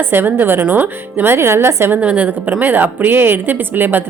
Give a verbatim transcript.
செவந்து வரணும். இந்த மாதிரி நல்லா செவந்து வந்ததுக்கப்புறமா இதை அப்படியே எடுத்து பிஸ்மில்லாஹ்